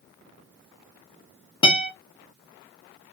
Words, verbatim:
(no speech)